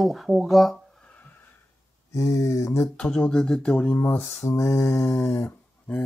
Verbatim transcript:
情報が、えー、ネット上で出ておりますね。